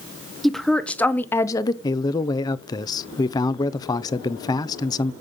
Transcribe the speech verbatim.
He perched on the edge of the... A little way up this, we found where the fox had been fast and some